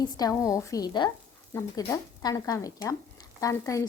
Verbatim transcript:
ഈ stove off ചെയ്ത് നമുക്കിത് തണുക്കാൻ വയ്ക്കാം. തണുത്തതിന്